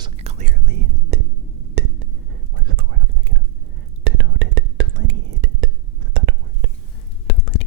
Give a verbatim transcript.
clearly de- de- what's the word I'm thinking of? Denoted, delineated. Is that a word? Delineated.